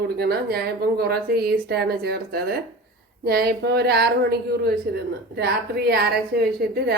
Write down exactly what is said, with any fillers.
കൊടുക്കണം. ഞാനിപ്പം കുറച്ച് ഈസ്റ്റാണ് ചേർത്തത്. ഞാനിപ്പോൾ ഒരു ആറ് മണിക്കൂർ വെച്ചിരുന്നു. രാത്രി അരച്ച് വെച്ചിട്ട്